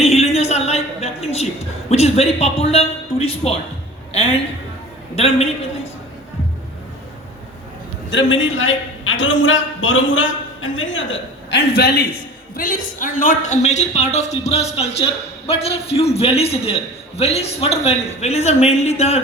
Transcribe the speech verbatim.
Hillangers are like battling sheep, which is very popular tourist spot, and there are many places. There are many like Agalamura, Boromura, and many other, and valleys. Valleys are not a major part of Tripura's culture, but there are few valleys there. Valleys, what are valleys? Valleys are mainly the